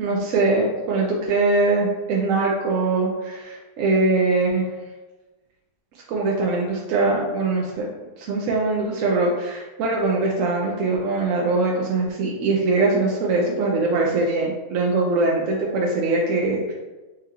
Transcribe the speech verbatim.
No sé, ponle tú que es narco, eh, es como que está en la industria, bueno, no sé, eso no se llama industria, pero bueno, como que está metido con la droga y cosas así, y escribe canciones sobre eso, pues a ti te parecería lo incongruente, te parecería que